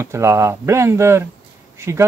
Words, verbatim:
la blender și gata.